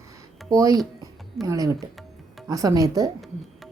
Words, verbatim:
പോയി ഞങ്ങളെ വിട്ട്. ആ സമയത്ത്